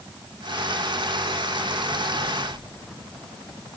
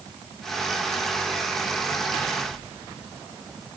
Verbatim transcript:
(no speech)